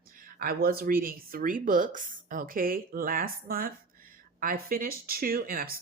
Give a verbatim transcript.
I was reading three books, okay? Last month, I finished two, and I'm